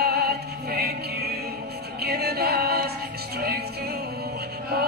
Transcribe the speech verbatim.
Thank you for giving us the strength to